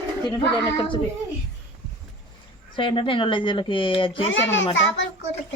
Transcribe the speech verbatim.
తినట్లేదు ఇక్కడ చూపి. సో ఏంటంటే నేను వీళ్ళకి చేశాను అనమాట.